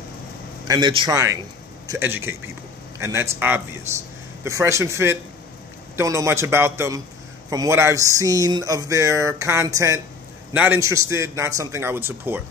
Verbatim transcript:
And they're trying to educate people. And that's obvious. The Fresh and Fit, don't know much about them. From what I've seen of their content, not interested, not something I would support.